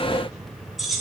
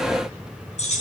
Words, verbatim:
(no speech)